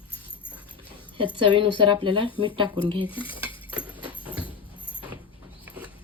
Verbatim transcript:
ह्या चवीनुसार आपल्याला मीठ टाकून घ्यायचं.